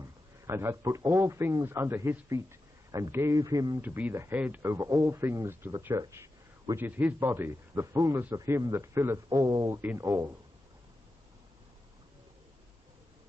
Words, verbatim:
and hath put all things under his feet, and gave him to be the head over all things to the church, which is his body, the fullness of him that filleth all in all.